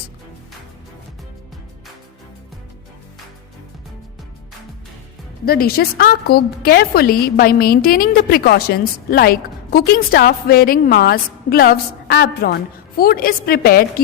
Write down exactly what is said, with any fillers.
The dishes are cooked carefully by maintaining the precautions like cooking staff wearing mask, gloves, apron. Food is prepared